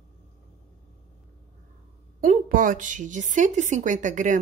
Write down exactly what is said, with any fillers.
Um pote de cento e cinquenta gramas